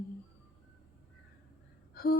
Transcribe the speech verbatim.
Who